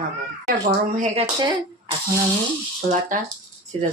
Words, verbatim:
গরম হয়ে গেছে, এখন আমি ছোলাটা ছেড়ে